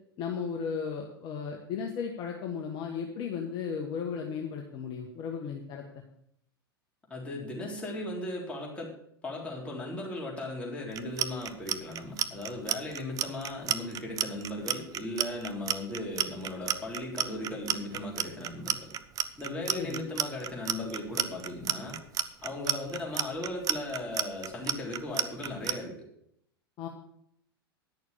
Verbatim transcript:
நம்ம ஒரு அ தினசரி பழக்கம் மூலமா எப்படி வந்து உறவுகள மேம்படுத்த முடியும்? உறவுகளின் தரத்த? அது தினசரி வந்து பழக்கத் பழக்கம் இப்போ நண்பர்கள் வட்டாரங்கிறது ரெண்டு விதமா பிரிக்கலாம் நம்ம. அதாவது வேலை நிமித்தமா நமக்கு கிடைத்த நண்பர்கள், இல்ல நம்ம வந்து நம்மளோட பள்ளி, கல்லூரிகள் நிமித்தமா கிடைத்த நண்பர்கள். இந்த வேலை சரி. நிமித்தமா கிடைத்த நண்பர்கள் கூட பார்த்தீங்கன்னா, அவங்கள வந்து நம்ம அலுவலகத்தில சந்திக்கிறதுக்கு வாய்ப்புகள் நெறைய இருக்கு. ஆ.